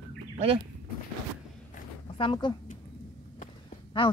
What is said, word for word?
Mày đi. Học sao mới cơ.